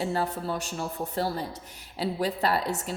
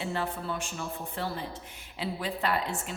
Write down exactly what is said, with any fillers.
enough emotional fulfillment. And with that is going